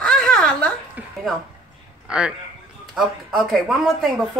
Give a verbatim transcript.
I holla. You know. All right. Okay, okay, one more thing before.